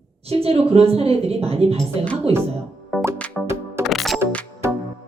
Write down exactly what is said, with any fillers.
실제로 그런 사례들이 많이 발생하고 있어요.